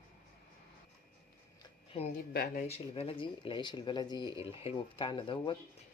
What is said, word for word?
هنجيب بقى العيش البلدي. العيش البلدي الحلو بتاعنا دوت